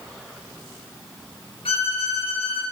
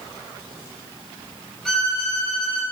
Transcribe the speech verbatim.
(no speech)